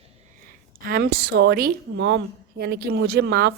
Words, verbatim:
I am sorry mom, यानी कि मुझे माफ़